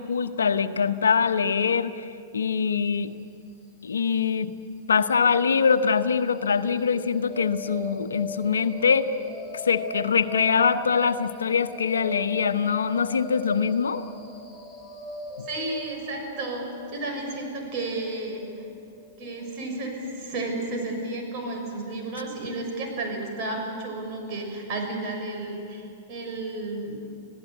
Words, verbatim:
culta, le encantaba leer y, y pasaba libro tras libro tras libro, y siento que en su, en su mente se recreaba todas las historias que ella leía. ¿No, ¿no sientes lo mismo? Sí, exacto. Yo también siento que, que sí se, se, se sentía como en sus libros, y ves que hasta le gustaba mucho uno que al final el, el